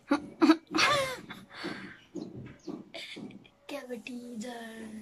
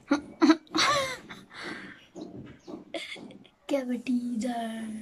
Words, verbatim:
Cavity.